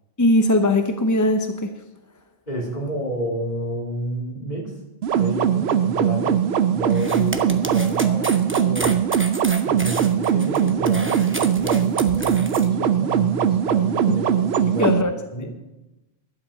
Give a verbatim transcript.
¿Y salvaje qué comida es o qué? Es como un mix ahí raro, como mezclan una, como muchos ingredientes y hacen, y hacen como una salchicha, una salchicha con Qué horror. brócoli.